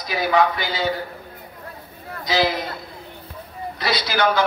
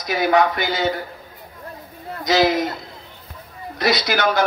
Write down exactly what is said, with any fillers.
আজকের এই মাহফিলের যে দৃষ্টিনন্দন